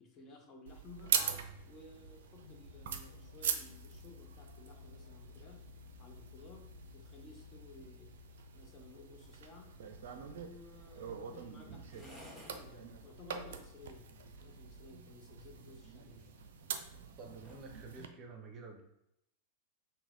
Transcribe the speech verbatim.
الفراخ او اللحمه، وتحط شويه الشوربه بتاعت اللحمه مثلا او الفراخ على الخضار وتخليه يستوي مثلا نص ساعه. فاستعمل ده وطن معاك شيء طبعا مصريه مصريه كويسه بالذات الرز الشعري. طب بما انك خبير كده لما اجي لك